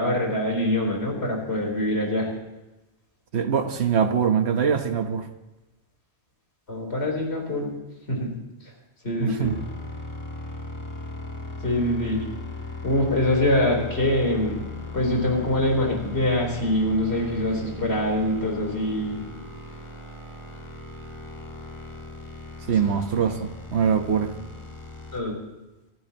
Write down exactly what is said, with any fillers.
barra el idioma, ¿no? Para poder vivir allá. Sí, bueno, Singapur, me encantaría Singapur. Vamos para Singapur. Sí, sí, sí. Sí, sí, sí. Uf, esa ciudad que, pues yo tengo como la imagen de así, unos edificios súper altos, así. Sí, monstruoso, una locura. Ah,